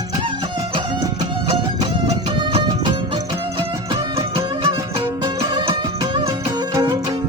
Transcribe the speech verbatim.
(no speech)